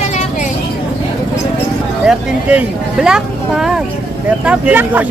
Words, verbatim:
thirteen K. Black tag. thirteen K.